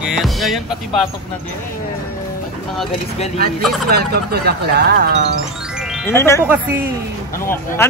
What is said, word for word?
Ngayon pati batok na din. Pati mga galis-galis. At least welcome to the club. Ano po kasi? Ano ako?